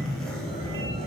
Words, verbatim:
(no speech)